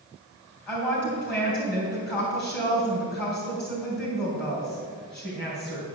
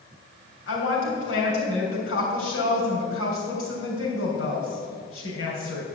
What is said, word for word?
"I want to plant amid the cockle shells and the cowslips and the dingle doves," she answered.